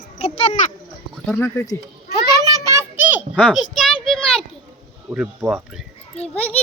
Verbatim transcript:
खतरनाक खतरनाक आहे ती खतरनाक असते स्टार बी मारते. अरे बापरे.